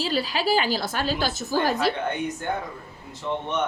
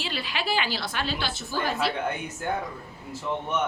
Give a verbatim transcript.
للحاجه، يعني الاسعار اللي انتوا هتشوفوها دي اي حاجه اي سعر ان شاء الله